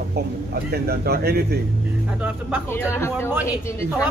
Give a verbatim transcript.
Come attendant or anything. I don't have to back out any more money. However,